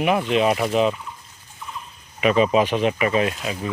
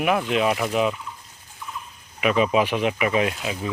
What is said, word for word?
না যে আট হাজার টাকা পাঁচ হাজার টাকায় এক